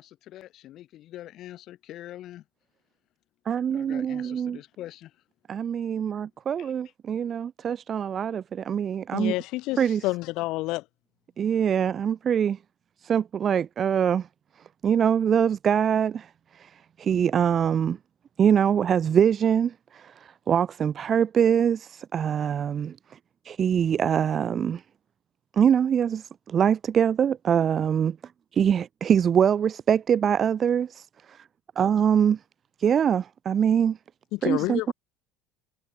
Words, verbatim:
answer to that? Shanika, you got an answer? Carolyn, I y'all got answers to mean, this question? I mean, Marquella, you know, touched on a lot of it. I mean, I'm Yeah, she just pretty, s- summed it all up. yeah, I'm pretty simple. Like, uh, you know, loves God. He, um, you know, has vision, walks in purpose. Um, he, um, you know, he has his life together. Um, he he's well respected by others. Um, yeah, I mean, He can pretty read. simple.